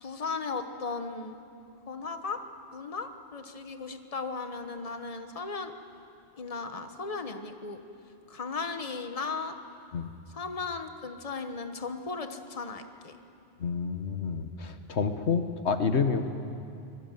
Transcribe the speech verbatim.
부산의 어떤 번화가? 문화를 즐기고 싶다고 하면은 나는 서면이나 아, 서면이 아니고 강한리나 음. 서면 근처에 있는 점포를 추천할게. 음, 점포? 아, 이름이